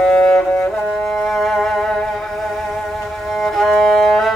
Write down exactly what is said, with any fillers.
(no speech)